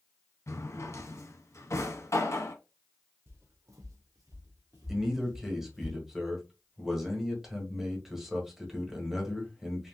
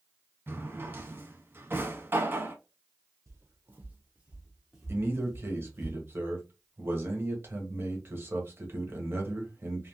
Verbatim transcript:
In neither case, be it observed, was any attempt made to substitute another impure